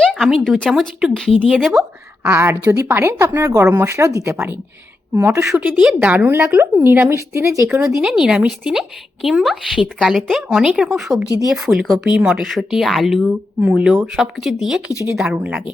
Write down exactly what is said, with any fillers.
আমি দু চামচ একটু ঘি দিয়ে দেব, আর যদি পারেন তো আপনারা গরম মশলাও দিতে পারেন। মটরশুঁটি দিয়ে দারুণ লাগলো। নিরামিষ দিনে, যে কোনো দিনে, নিরামিষ দিনে কিংবা শীতকালেতে অনেক রকম সবজি দিয়ে, ফুলকপি, মটরশুঁটি, আলু, মূলো সব কিছু দিয়ে খিচুড়ি দারুণ লাগে।